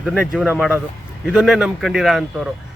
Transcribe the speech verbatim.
ಇದನ್ನೇ ಜೀವನ ಮಾಡೋದು, ಇದನ್ನೇ ನಂಬ್ಕೊಂಡಿರೋ ಅಂಥವ್ರು.